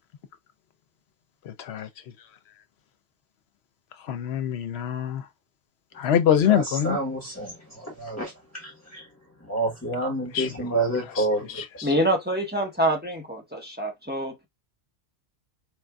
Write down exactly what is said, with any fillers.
به ترتیب خانم مینا. حمید بازی نمی‌کنی؟ مافیا هم میگه بعد فوت. مینا تو یکم تمرین کن تا شب. تو